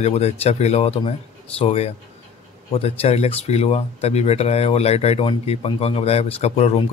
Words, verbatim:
मुझे बहुत अच्छा फील हुआ तो मैं सो गया। बहुत अच्छा रिलैक्स फील हुआ, तभी बैठ रहा है और लाइट वाइट ऑन की, पंखा वंखा बताया, इसका पूरा रूम